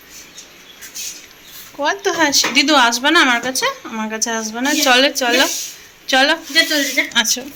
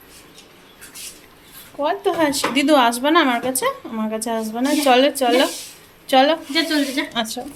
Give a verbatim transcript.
কত হাসি। দিদু আসবে না আমার কাছে, আমার কাছে আসবে না। চলো চলো চলো, আচ্ছা।